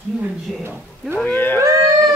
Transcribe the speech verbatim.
You in jail. Oh, yeah.